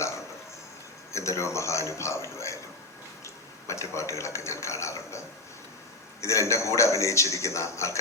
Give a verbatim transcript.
എന്തൊരു മഹാനുഭാവനുമായാലും മറ്റു പാട്ടുകളൊക്കെ ഞാൻ കാണാറുണ്ട്. ഇതിൽ എൻ്റെ കൂടെ അഭിനയിച്ചിരിക്കുന്ന ആൾക്കാർ